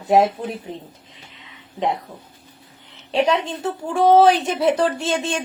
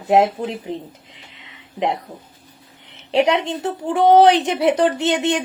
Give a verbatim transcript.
Jaipuri print. দেখো এটার কিন্তু পুরো এই যে ভেতর দিয়ে দিয়ে